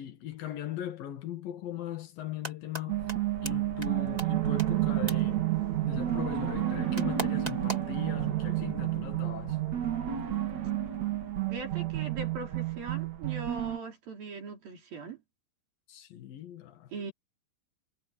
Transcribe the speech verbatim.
Y, y cambiando de pronto un poco más también de tema, en tu, en tu época de, de ser profesor de inglés, ¿qué materias impartías o qué asignaturas dabas? Fíjate que de profesión yo estudié nutrición Sí, ah, y